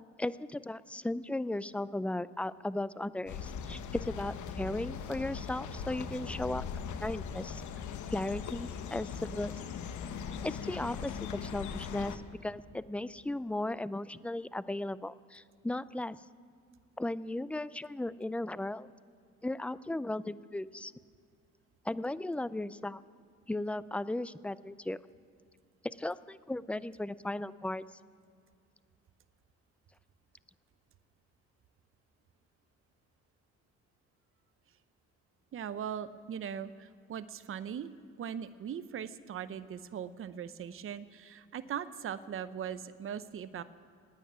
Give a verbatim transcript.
Isn't about centering yourself about uh, above others. It's about caring for yourself so you can show up with kindness, clarity, and stability. It's the opposite of selfishness because it makes you more emotionally available, not less. When you nurture your inner world, your outer world improves. And when you love yourself, you love others better too. It feels like we're ready for the final parts. Yeah, well, you know, what's funny? When we first started this whole conversation, I thought self love was mostly about